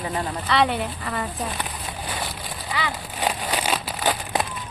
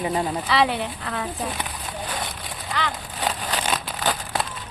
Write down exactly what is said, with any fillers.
À, này này, à,